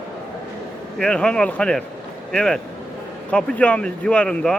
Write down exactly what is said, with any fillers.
Erhan Alkaner. Evet. Kapı Camisi civarında